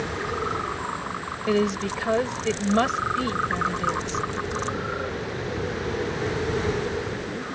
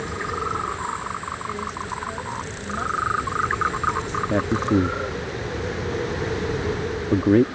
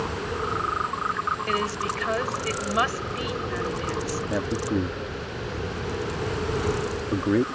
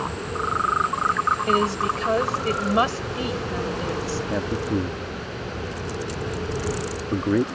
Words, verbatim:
It is because it must be that it is. Chapter two. A great